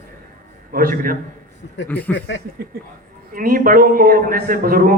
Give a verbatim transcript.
बहुत शुक्रिया। इन्हीं बड़ों को अपने से बुजुर्गों